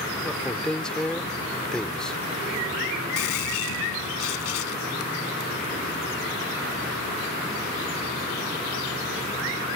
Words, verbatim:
Fontaine's Hair Things.